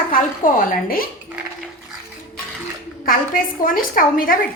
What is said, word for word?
కలుపుకోవాలండి. కలిపేసుకొని స్టవ్ మీద పెట్టు